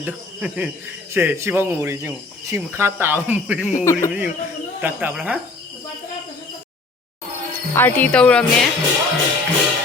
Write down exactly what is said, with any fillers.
제 시방 우리 지금 지금 खाता 우리 우리 지금 닥다브라 하? पार्टी तौरमे